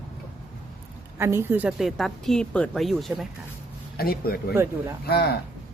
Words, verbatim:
อันนี้คือสเตตัสที่เปิดไว้อยู่ใช่ไหมคะอันนี้เปิดไว้เปิดอยู่แล้วถ้า